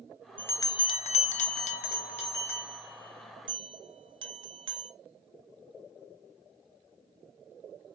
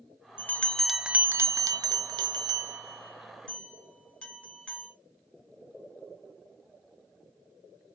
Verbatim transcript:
(no speech)